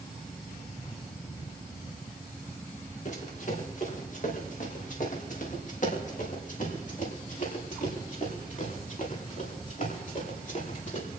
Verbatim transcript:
(no speech)